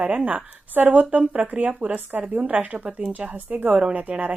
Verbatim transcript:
अधिकाऱ्यांना सर्वोत्तम प्रक्रिया पुरस्कार देऊन राष्ट्रपतींच्या हस्ते गौरवण्यात येणार आहे।